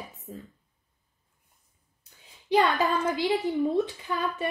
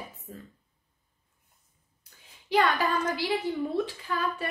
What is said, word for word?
Ja, da haben wir wieder die Mutkarte